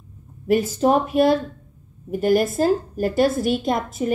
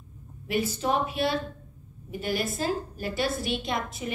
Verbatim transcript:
We'll stop here with the lesson. Let us recapitulate.